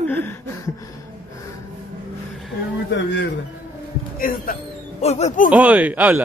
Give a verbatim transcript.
¡Qué puta mierda! ¡Eso está! ¡Uy, fue punto! ¡Uy! ¡Habla!